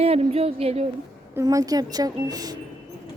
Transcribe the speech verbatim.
Yardımcı ol, geliyorum. Irmak yapacakmış.